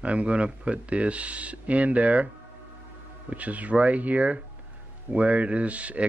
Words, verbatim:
I'm gonna put this in there, which is right here where it is